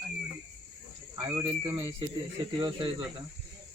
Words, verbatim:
आई वडील तर म्हणजे शेती शेती व्यवसायच होता.